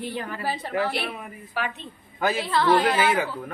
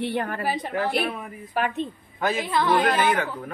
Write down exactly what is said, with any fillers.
ये यहाँ पार्थी हाँ ये यहीं रख दो ना।